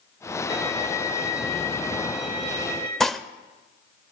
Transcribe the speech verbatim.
(no speech)